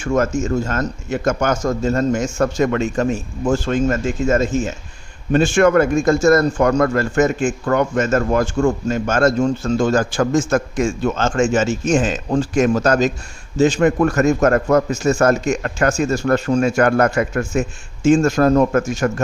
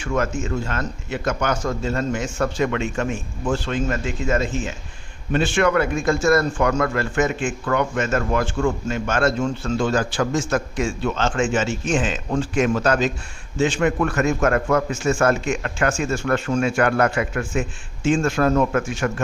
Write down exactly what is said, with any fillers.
शुरुआती रुझान या कपास और तिलहन में सबसे बड़ी कमी वो स्विंग में देखी जा रही है। Ministry of agriculture and farmer welfare के क्रॉप वेदर वॉच ग्रुप ने बारह जून सन दो हज़ार छब्बीस तक के जो आंकड़े जारी किए हैं उनके मुताबिक देश में कुल खरीफ का रकबा पिछले साल के अट्ठासी दशमलव शून्य चार लाख हेक्टेयर से तीन दशमलव नौ प्रतिशत